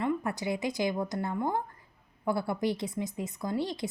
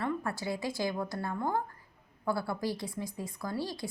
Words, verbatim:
మనం పచ్చడి అయితే చేయబోతున్నాము. ఒక కప్పు ఈ కిస్మిస్ తీసుకొని